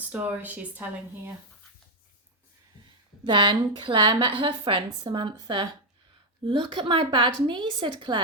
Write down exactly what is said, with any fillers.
story she's telling here. Then Claire met her friend Samantha. "Look at my bad knee," said Claire.